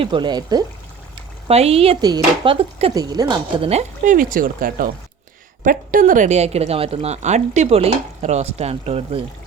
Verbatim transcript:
അടിപൊളിയായിട്ട് പയ്യെ തീയിൽ പതുക്കെ തീയിൽ നമുക്കിതിനെ വേവിച്ച് കൊടുക്കാം കേട്ടോ. പെട്ടെന്ന് റെഡിയാക്കി എടുക്കാൻ പറ്റുന്ന അടിപൊളി റോസ്റ്റാണ് കേട്ടോ ഇത്.